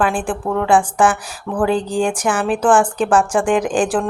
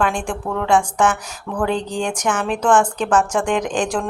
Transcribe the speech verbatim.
পানিতে পুরো রাস্তা ভরে গিয়েছে। আমি তো আজকে বাচ্চাদের এজন্য